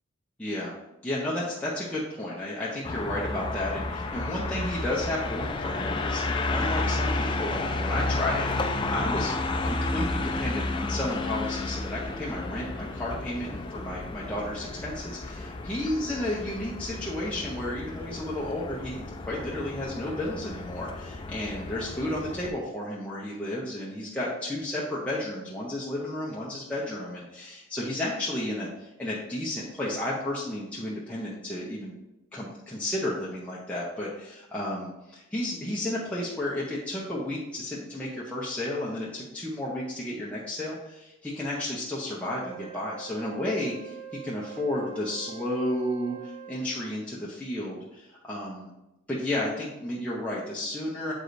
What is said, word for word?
Yeah. Yeah, no, that's that's a good point. I, I think you're right about that. And and one thing he does have going for him is, unlike some people, when I tried it, I was completely dependent on selling policies so that I could pay my rent, my car payment, and for my my daughter's expenses. He's in a unique situation where even though he's a little older, he quite literally has no bills anymore. And there's food on the table for him where he lives, and he's got two separate bedrooms. One's his living room, one's his bedroom. And so he's actually in a in a decent place. I personally am too independent to even com- consider living like that. But um, he's he's in a place where if it took a week to sit, to make your first sale, and then it took two more weeks to get your next sale, he can actually still survive and get by. So in a way, he can afford the slow entry into the field. Um, but yeah, I think m- you're right. The sooner